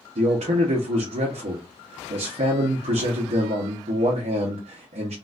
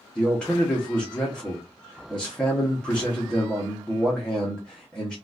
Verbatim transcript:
The alternative was dreadful, as famine presented them on the one hand and